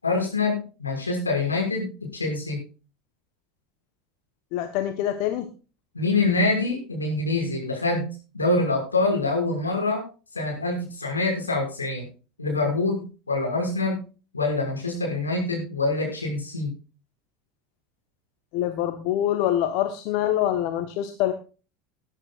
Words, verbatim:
ارسنال، مانشستر يونايتد، تشيلسي. لا تاني كده تاني. مين النادي الانجليزي اللي خد دوري الابطال لاول مره سنه ألف وتسعمائة وتسعة وتسعين؟ ليفربول ولا ارسنال ولا مانشستر يونايتد ولا تشيلسي؟ ليفربول ولا ارسنال ولا مانشستر